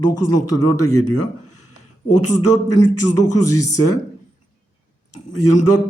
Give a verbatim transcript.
dokuz nokta dörde geliyor. otuz dört bin üç yüz dokuz ise yirmi dört